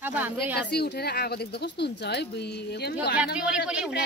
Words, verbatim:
अब हाम्रो एक्कासी उठेर आगो देख्दा कस्तो हुन्छ है